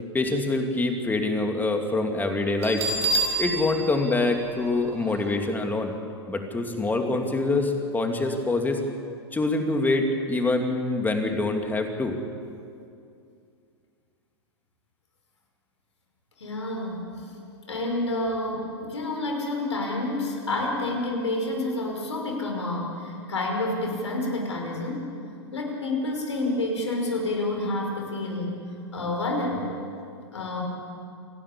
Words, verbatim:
Patience will keep fading uh, from everyday life. It won't come back through motivation alone, but through small conscious, conscious pauses, choosing to wait even when we don't have to. Yeah and uh, you know like sometimes I think impatience has also become a kind of defense mechanism. Like people stay impatient so they don't have to feel uh, vulnerable. uh,